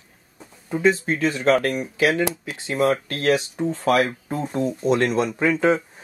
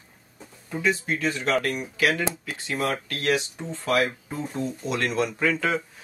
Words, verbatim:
Today's video is regarding Canon PIXMA T S two five two two all-in-one printer.